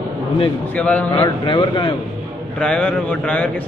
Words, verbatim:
घूमे। उसके बाद हम लोग ड्राइवर का है वो ड्राइवर वो ड्राइवर के